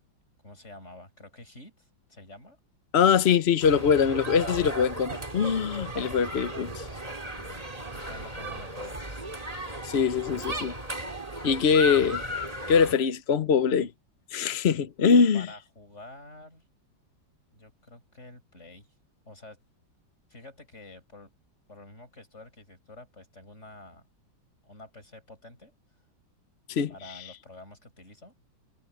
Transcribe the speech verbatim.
¿Cómo se llamaba? Creo que Hit se llama. Ah, sí, sí, yo lo jugué también. Lo jugué. Este sí lo jugué en comp. El juego de Xbox. Sí, sí, sí, sí, sí. ¿Y qué, qué preferís? ¿Compo o Play? Para jugar, yo creo que el Play. O sea, fíjate que por, por lo mismo que estudio arquitectura, pues tengo una, una P C potente Sí. para los programas que utilizo.